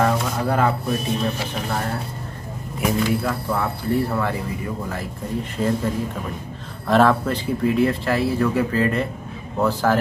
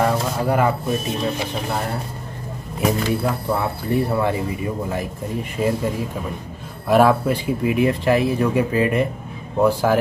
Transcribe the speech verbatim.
अगर आपको ये टीमें पसंद आया हिंदी का तो आप प्लीज़ हमारी वीडियो को लाइक करिए, शेयर करिए, कमेंट। और आपको इसकी पीडीएफ चाहिए जो कि पेड है, बहुत सारे